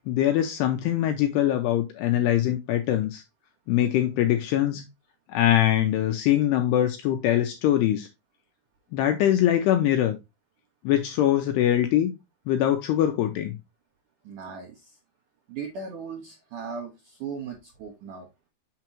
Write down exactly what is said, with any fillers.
There is something magical about analyzing patterns, making predictions, and uh, seeing numbers to tell stories. That is like a mirror which shows reality without sugarcoating. Nice. Data roles have so much scope now.